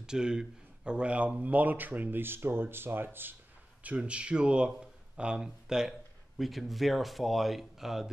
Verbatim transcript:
do around monitoring these storage sites to ensure um, that we can verify uh,